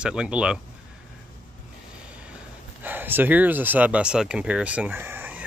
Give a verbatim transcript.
Set link below. So here's a side-by-side comparison.